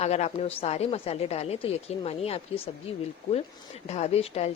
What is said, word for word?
अगर आपने वो सारे मसाले डालें तो यकीन मानिए आपकी सब्जी बिल्कुल ढाबे स्टाइल